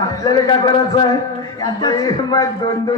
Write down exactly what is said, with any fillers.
आपल्याला काय करायचं आहे? दोन दोन